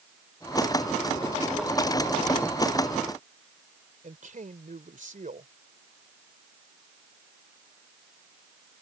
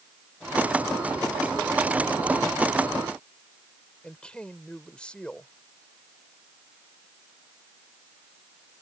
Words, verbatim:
And Cain knew Lucille.